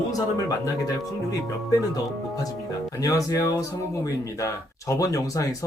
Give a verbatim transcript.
좋은 사람을 만나게 될 확률이 몇 배는 더 높아집니다. 안녕하세요, 성은부부입니다. 저번 영상에서